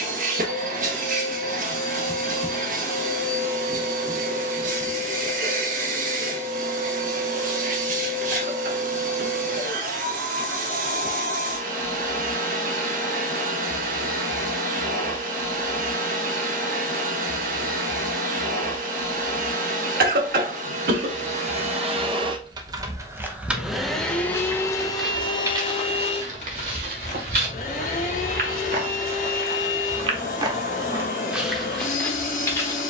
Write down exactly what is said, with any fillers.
(no speech)